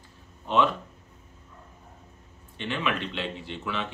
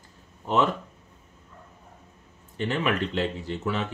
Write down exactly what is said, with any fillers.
और इन्हें मल्टीप्लाई कीजिए, गुणा